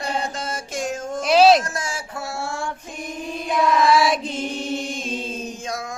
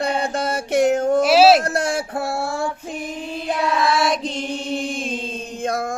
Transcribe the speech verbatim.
The kill